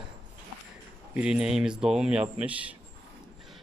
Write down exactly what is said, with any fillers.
Bir ineğimiz doğum yapmış.